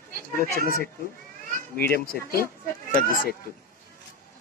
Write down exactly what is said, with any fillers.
ఇందులో చిన్న set, medium set, పెద్ద సెట్.